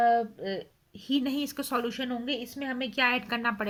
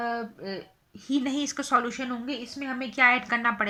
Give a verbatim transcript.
ही नहीं इसके सॉल्यूशन होंगे। इसमें हमें क्या ऐड करना पड़ेगा,